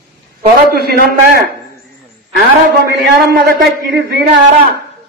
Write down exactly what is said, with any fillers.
Koratu sinonna ara familiaram madatakiri zina ara